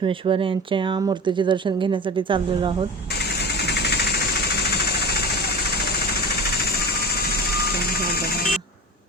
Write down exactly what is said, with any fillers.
विश्वेश्वर यांच्या मूर्तीचे दर्शन घेण्यासाठी चाललेलो आहोत.